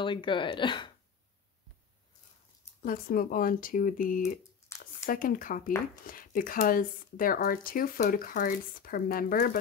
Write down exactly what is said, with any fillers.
really good. Let's move on to the second copy, because there are two photo cards per member, but